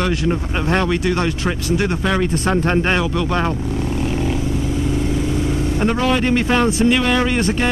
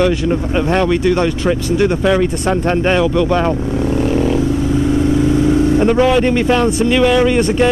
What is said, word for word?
version of, of how we do those trips and do the ferry to Santander or Bilbao. And the riding, we found some new areas again.